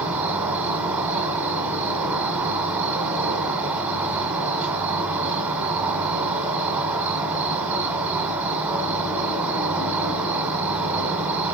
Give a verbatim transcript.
(no speech)